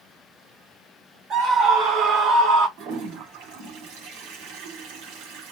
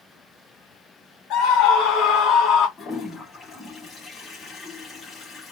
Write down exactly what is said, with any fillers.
(no speech)